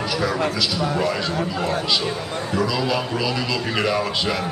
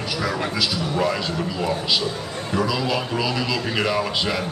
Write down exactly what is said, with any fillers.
Bear witness to the rise of a new officer. You're no longer only looking at Alexander.